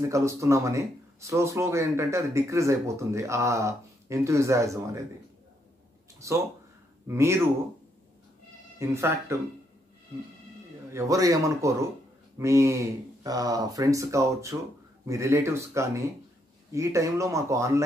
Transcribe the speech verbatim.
కలుస్తున్నామని slow స్లోగా ఏంటంటే అది డిక్రీజ్ అయిపోతుంది ఆ ఎంథూజియాజం అనేది. సో మీరు ఇన్ఫ్యాక్ట్ ఎవరు ఏమనుకోరు, మీ ఫ్రెండ్స్ కావచ్చు, మీ రిలేటివ్స్ కానీ ఈ టైంలో మాకు ఆన్లైన్